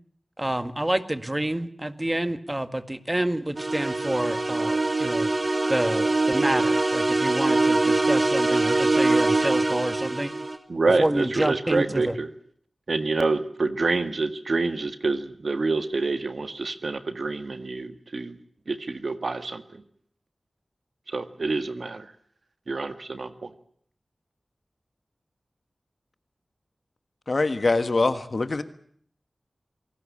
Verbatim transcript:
Um, I like the dream at the end, uh, but the M would stand for, uh, you know, the the matter. Like if you wanted to discuss something, let's say you're on a sales call or something. Right, that's, that's correct, Victor. The... And you know, for dreams, it's dreams is because the real estate agent wants to spin up a dream in you to get you to go buy something. So it is a matter. You're one hundred percent on point. All right, you guys. Well, look at it.